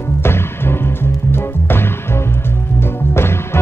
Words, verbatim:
(no speech)